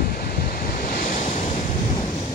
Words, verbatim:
(no speech)